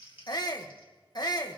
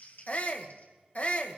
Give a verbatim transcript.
Hey! Hey!